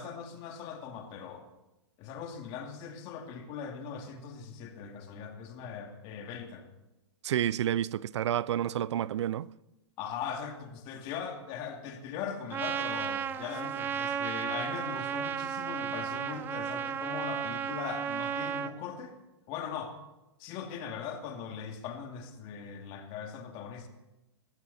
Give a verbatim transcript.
Esa no es una sola toma, pero es algo similar. No sé si has visto la película de mil novecientos diecisiete de casualidad. Es una eh, bélica. Sí, sí, le he visto que está grabada toda en una sola toma también, ¿no? Ajá, exacto. Pues te, te, iba, te, te iba a recomendar, pero ya la viste. Este, a mí me gustó muchísimo y me pareció muy interesante cómo la película no tiene ningún corte. Bueno, no, sí lo tiene, ¿verdad? Cuando le disparan este, en la cabeza al protagonista.